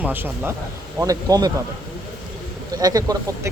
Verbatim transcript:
মাশাআল্লাহ অনেক কমে পাবে। তো এক এক করে প্রত্যেক